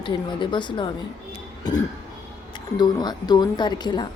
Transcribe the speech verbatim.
ट्रेनमध्ये बसलो आम्ही दोन वा दोन तारखेला